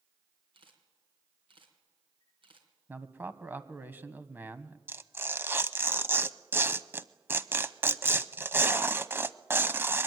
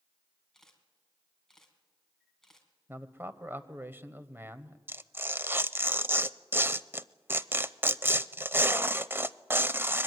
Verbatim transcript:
Now the proper operation of man